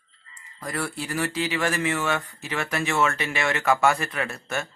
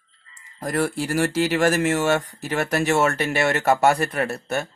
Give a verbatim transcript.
ഒരു ഇരുന്നൂറ്റി ഇരുപത് മ്യൂ എഫ് ഇരുപത്തഞ്ച് വോൾട്ടിന്റെ ഒരു കപ്പാസിറ്റർ എടുത്ത്